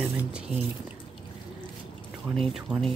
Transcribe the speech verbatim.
seventeenth, twenty twenty.